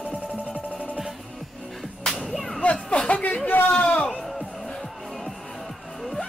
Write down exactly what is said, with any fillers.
Let's fucking go!